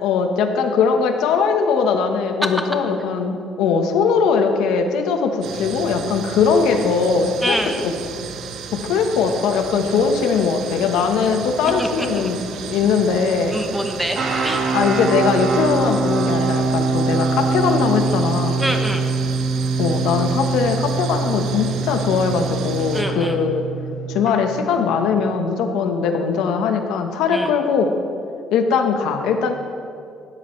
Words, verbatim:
어, 약간 그런 거에 쩔어 있는 것보다 나는, 어, 너처럼 약간, 어, 손으로 이렇게 찢어서 붙이고 약간 그런 게 더 스트레스 더, 더 풀릴 것 같다? 약간 좋은 취미인 것 같아. 그러니까 나는 또 다른 취미 있는데, 응, 뭔데? 아, 이게 내가 유튜브만 보는 게 아니라 약간 또 내가 카페 간다고 했잖아. 응, 응. 어, 나는 사실 카페 가는 거 진짜 좋아해가지고, 응, 그, 주말에 시간 많으면 무조건 내가 운전을 하니까 차를 응. 끌고 일단 가. 일단